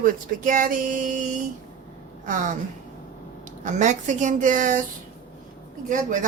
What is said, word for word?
with spaghetti, um, a Mexican dish. Be good with